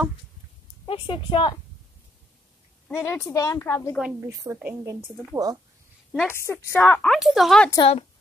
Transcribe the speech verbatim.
Next trick shot. Later today, I'm probably going to be flipping into the pool. Next trick shot, onto the hot tub.